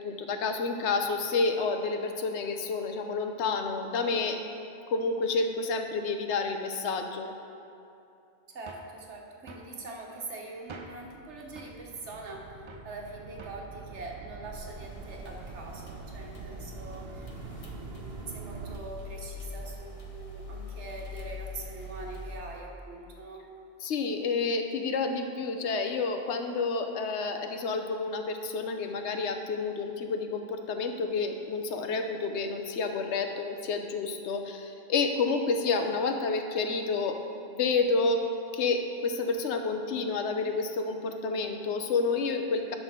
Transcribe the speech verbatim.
Tutto da caso in caso, se ho delle persone che sono, diciamo, lontano da me, comunque cerco sempre di evitare il messaggio. Certo, certo, quindi diciamo che sei un una tipologia di persona, alla fin dei conti, che non lascia niente al caso, cioè nel senso sei molto precisa su anche le relazioni umane che hai, appunto, no? Sì, e ti dirò di più, cioè io quando eh, risolvo con una persona che magari ha tenuto un tipo di comportamento che, non so, reputo che non sia corretto, non sia giusto, e comunque sia, una volta aver chiarito, vedo che questa persona continua ad avere questo comportamento, sono io in quel caso